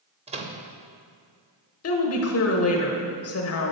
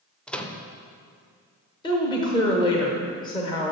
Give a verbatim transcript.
"It will be clearer later," said Howard.